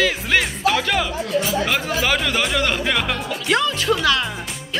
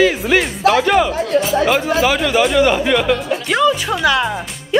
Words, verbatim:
Liz, Liz， 道具，道具，道具，道具，道具。要求呢？